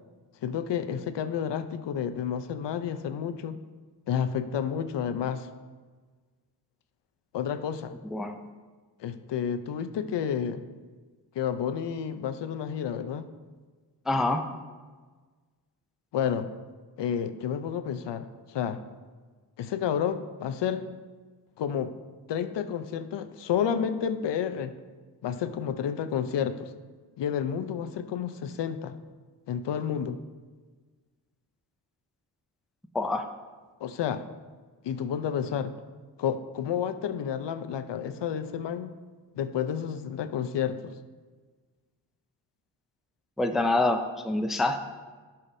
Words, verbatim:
Siento que ese cambio drástico de, de no hacer nada y hacer mucho les afecta mucho. Además, otra cosa, Wow. este, tuviste que, que Bad Bunny va a hacer una gira, ¿verdad? Ajá. Bueno, eh, yo me pongo a pensar, o sea, ese cabrón va a hacer como treinta conciertos solamente en P R. Va a ser como treinta conciertos. Y en el mundo va a ser como sesenta en todo el mundo. Joda. O sea, y tú ponte a pensar, co- ¿cómo, va a terminar la, la cabeza de ese man después de esos sesenta conciertos? Vuelta a nada, son un desastre.